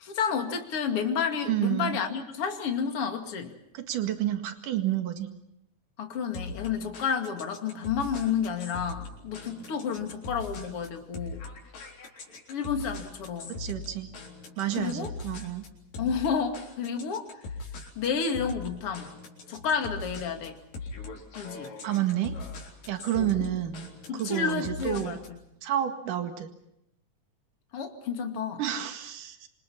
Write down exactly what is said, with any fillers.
후자는 어쨌든 맨발이, 맨발이 음, 아니어도 살 수 있는 거잖아, 그치? 그치, 우리 그냥 밖에 있는 거지. 아, 그러네. 야, 근데 젓가락이 마라탕 밥만 먹는 게 아니라, 너 국도 그러면 젓가락으로 먹어야 되고, 일본 사람들처럼. 그치, 그치. 마셔야지. 그리고, 어, 어. 어, 그리고, 내일 이런 거 못함. 젓가락에도 내일 해야 돼. 그치? 아, 맞네. 야, 그러면은, 그거 칠로 이제 해주세요, 또 말고. 사업 나올 듯. 어? 괜찮다.